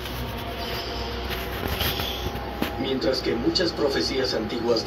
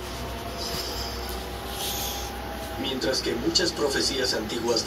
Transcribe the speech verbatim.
Mientras que muchas profecías antiguas